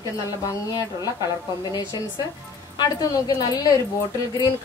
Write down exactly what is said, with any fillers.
നല്ല ഭംഗിയായിട്ടുള്ള colour combinations. അടുത്ത് നോക്കി നല്ലൊരു ബോട്ടിൽ ഗ്രീൻ